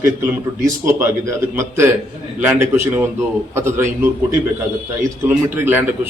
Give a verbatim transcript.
ಐದು kilometre D scope ಆಗಿದೆ. ಅದಕ್ಕೆ ಮತ್ತೆ ಲ್ಯಾಂಡ್ ಎಕ್ವಿಷನ್ ಒಂದು ಹತ್ತತ್ರ ಇನ್ನೂರು ಕೋಟಿ ಬೇಕಾಗುತ್ತೆ. ಐದು ಕಿಲೋಮೀಟರ್ ಲ್ಯಾಂಡ್ ಎಕ್ವಿಷನ್